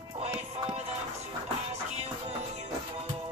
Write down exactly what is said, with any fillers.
(no speech)